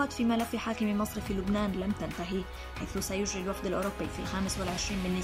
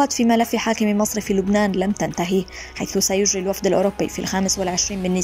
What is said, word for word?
في ملف حاكم مصرف لبنان لم تنتهي، حيث سيجري الوفد الأوروبي في الخامس والعشرين من